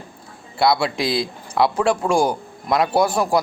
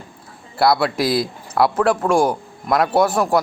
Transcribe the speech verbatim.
కాబట్టి అప్పుడప్పుడు మన కోసం కొంత